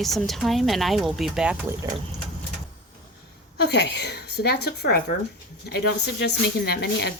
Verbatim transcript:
some time and I will be back later. Okay, so that took forever. I don't suggest making that many egg